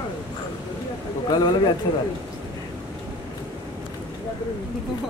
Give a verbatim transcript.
तो कल वाला भी अच्छा था।